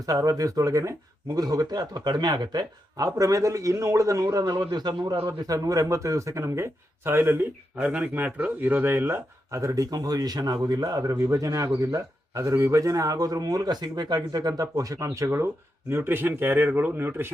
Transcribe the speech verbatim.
ಅರವತ್ತು ದಿವಸದೊಳಗೇನೆ ಮುಗಿದು ಹೋಗುತ್ತೆ ಅಥವಾ ಕಡಿಮೆ ಆಗುತ್ತೆ. ಆ ಪ್ರಮೇಯದಲ್ಲಿ ಇನ್ನು ಉಳಿದ ನೂರ ನಲ್ವತ್ತು ದಿವಸ ನೂರ ಅರವತ್ತು ದಿವಸ ನೂರ ಎಂಬತ್ತು ದಿವಸಕ್ಕೆ ನಮಗೆ ಸಾಯಿಲಲ್ಲಿ ಆರ್ಗಾನಿಕ್ ಮ್ಯಾಟ್ರ್ ಇರೋದೇ ಇಲ್ಲ. ಅದರ ಡಿಕಂಪೋಸಿಷನ್ ಆಗೋದಿಲ್ಲ, ಅದರ ವಿಭಜನೆ ಆಗೋದಿಲ್ಲ. ಅದರ ವಿಭಜನೆ ಆಗೋದ್ರ ಮೂಲಕ ಸಿಗಬೇಕಾಗಿರ್ತಕ್ಕಂಥ ಪೋಷಕಾಂಶಗಳು, ನ್ಯೂಟ್ರಿಷನ್ ಕ್ಯಾರಿಯರ್ಗಳು, ನ್ಯೂಟ್ರಿಷನ್